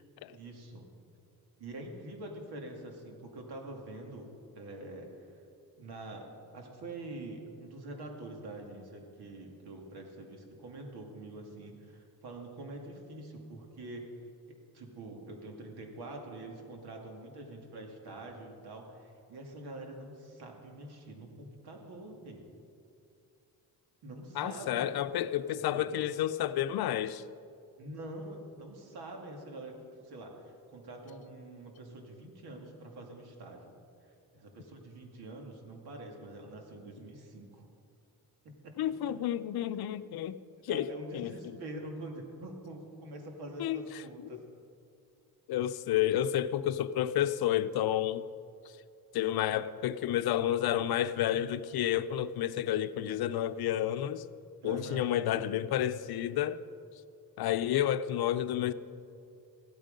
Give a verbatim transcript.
Isso. E é incrível a diferença, assim, porque eu tava vendo é, na. Acho que foi um dos redatores da agência que, que eu presto serviço que comentou comigo assim, falando como é difícil, porque, tipo, eu tenho trinta e quatro e eles contratam muita gente para estágio e tal, e essa galera não sabe mexer no computador, velho. Não Ah, sabe. sério? Eu, pe- eu pensava que eles iam saber mais. Não, não sabem essa galera, sei lá, contrata uma, uma pessoa de vinte anos para fazer um estágio. Essa pessoa de vinte anos não parece, mas ela nasceu em dois mil e cinco. É um desespero quando o povo começa a fazer essas contas. Eu sei, eu sei porque eu sou professor, então teve uma época que meus alunos eram mais velhos do que eu, quando eu comecei ali com dezenove anos, ou tinha uma Aham. idade bem parecida. Aí eu, aqui no auge do meu